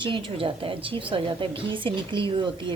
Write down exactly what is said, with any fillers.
change हो जाता है, अजीब सा हो जाता है, घी से निकली हुई होती है